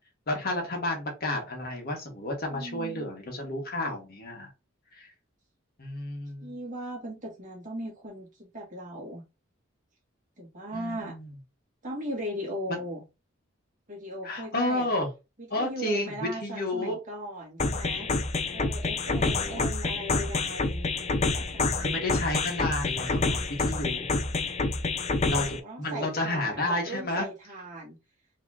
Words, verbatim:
แล้วถ้ารัฐบาลประกาศอะไรว่าสมมติว่าจะอืมาช่วยเหลือมเราจะรู้ข่าวไหมอ่ะอืพี่มว่าบนตึกนั้นต้องมีคนคิดแบบเราหรือว่าอืมต้องมีเรดิโอมันเรดิโอเขาเรียกเอว่าอะไรอะอวิทยุเออจริงไหมล่ะวิทยุ สสมัยก่อนใช่ไหมเออ เอฟ เอ็ม เอ เอ็ม อะไรใดๆอย่างเงี้ยไม่ได้ใช้มานานแล้วอะวิทยุเราต้องมันใส่เราจะถ่านหาได้ต้องใช้ใช่ไหม ใส่ถ่าน